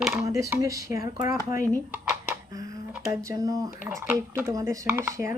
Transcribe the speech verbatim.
তো তোমাদের সঙ্গে শেয়ার করা হয়নি, তার জন্য আজকে একটু তোমাদের সঙ্গে শেয়ার